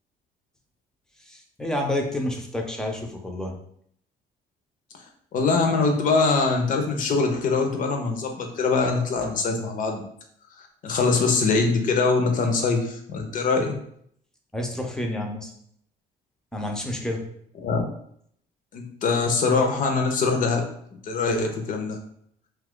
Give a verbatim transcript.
ايه يا عم، بقالي كتير ما شفتكش، عايز اشوفك والله. والله يا عم انا قلت بقى انت عارفني في الشغل كده، قلت بقى لما نظبط كده بقى نطلع نصيف مع بعض. نخلص بس العيد كده ونطلع نصيف، ولا انت إيه رايك؟ عايز تروح فين يا عم مثلا؟ انا ما عنديش مشكله. انت الصراحه انا نفسي اروح دهب، انت إيه رايك في الكلام ده؟